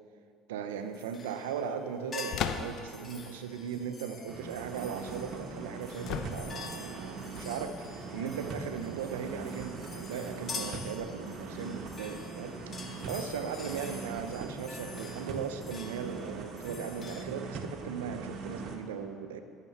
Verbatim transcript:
يعني فانت حاول على قد ما تقدر تحس بيه ان انت ما تحطش اي حاجه على اعصابك، كل حاجه تشعرك ان انت في اخر الاسبوع ده هيجي عليك تلاقي كده خلاص يا معلم يعني ما تزعلش نفسك الحمد لله. بس ان هي هي دي عامله حاجه بس تفهم معاك جديده